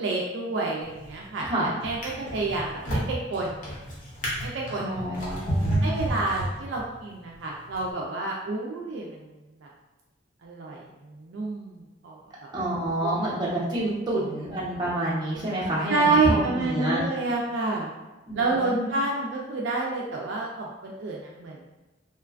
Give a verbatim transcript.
เละด้วย อะไรอย่างเงี้ยค่ะ คแต่่ะ แม่ก็จะพยายามแบบไม่ไปคน ไม่ไปคอ๋น ให้เวลาอ ที่เรากินน่ะค่ะ เราแบบว่า อุ๊ย มันแบบอร่อย มันนุ่ม พอแบบ อ๋อ เหมือน เหมือนน้ำจิ้มตุ๋น มันประมาณนี้ใช่ไหมคะ? ให้ใช่ มันเข้าประมเาณนนื้อ ั้นเลยอะค่ะ อืแล้วรสชม าติมันก็คือได้เลย แต่ว่าของคนอื่นน่ะเหมือน